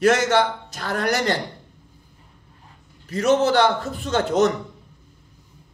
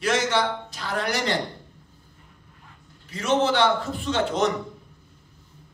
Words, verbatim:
여기가 잘하려면 비료보다 흡수가 좋은